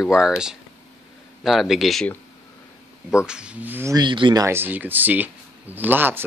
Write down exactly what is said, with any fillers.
wires. Not a big issue. Works really nice, as you can see. Lots of